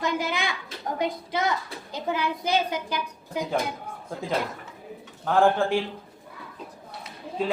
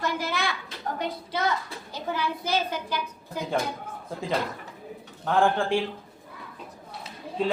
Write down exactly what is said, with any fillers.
पंधरा ऑगस्ट एकोणीसशे सत्तेचाळीस. महाराष्ट्रातील